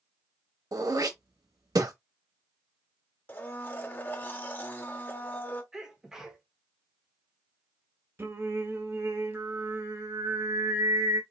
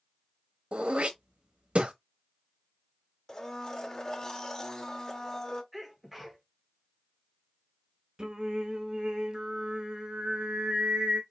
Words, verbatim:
(no speech)